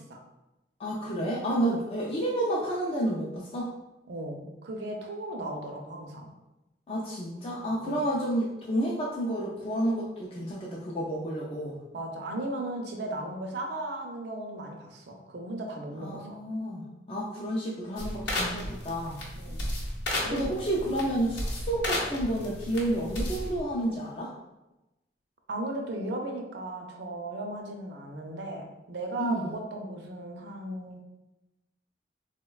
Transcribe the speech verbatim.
아, 그래? 아, 나 일 인분만 파는 데는 못 봤어? 아, 진짜? 아, 음. 그러면 좀 동행 같은 거를 구하는 것도 괜찮겠다. 그거 먹으려고. 아, 아, 그런 식으로 하는 것도 괜찮겠다. 근데 혹시 그러면 숙소 같은 거는 비용이 어느 정도 하는지 알아? 응.